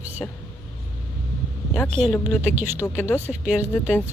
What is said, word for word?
Як я люблю такі штуки, до сих пір з дитинства.